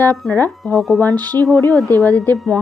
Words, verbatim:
আপনারা ভগবান শ্রীহরি ও দেবাদিদেব